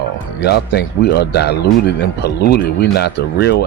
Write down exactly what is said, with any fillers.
Y'all think we are diluted and polluted. We not the real